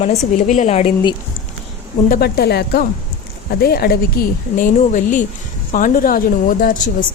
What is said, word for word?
మనసు విలవిలలాడింది. ఉండబట్టలేక అదే అడవికి నేను వెళ్ళి పాండురాజును ఓదార్చి వస్తూ